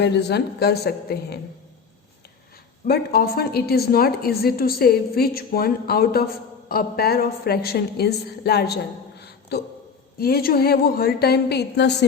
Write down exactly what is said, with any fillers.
comparison कर सकते हैं. But often it is not easy to say which one out of a pair of fraction is larger. तो ये जो है वो हर टाइम पे इतना